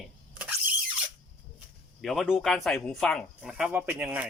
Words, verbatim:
เดี๋ยวมาดูการใส่หูฟังนะครับว่าเป็นยังไง